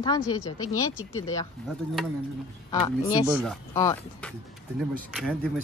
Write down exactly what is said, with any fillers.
당체죠. 되게 직진데요. 나도 이만 아, 예. 어. 근데 뭐 괜히 뭐